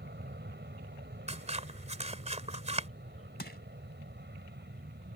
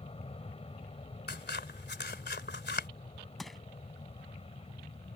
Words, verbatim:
(no speech)